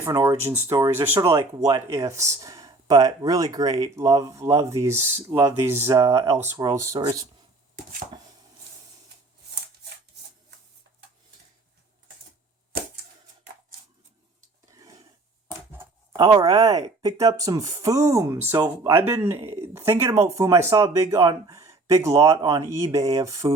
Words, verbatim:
different origin stories. They're sort of like what ifs, but really great. Love love these love these uh, Elseworld stories. All right, picked up some Foom. So I've been thinking about Foom. I saw a big on big lot on eBay of Foom.